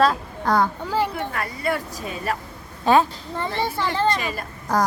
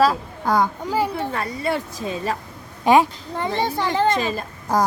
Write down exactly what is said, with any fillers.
ആ നല്ല ചെല ഏ നല്ല